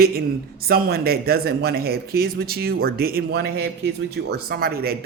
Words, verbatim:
Someone that doesn't want to have kids with you or didn't want to have kids with you, or somebody that